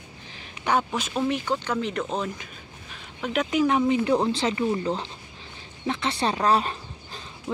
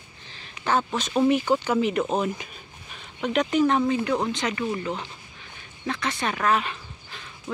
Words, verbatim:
Tapos umikot kami doon. Pagdating namin doon sa dulo, nakasara.